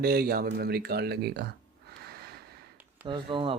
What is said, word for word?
यहाँ पे memory card लगेगा दोस्तों।